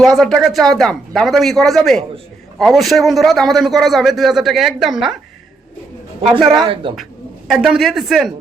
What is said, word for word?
দু হাজার টাকা চা দাম, দামাদামি কি করা যাবে? অবশ্যই বন্ধুরা দামাদামি করা যাবে। দুই হাজার টাকা একদম না, আপনারা একদম দিয়ে দিচ্ছেন।